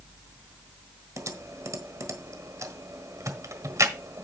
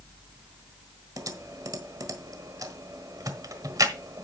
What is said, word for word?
(no speech)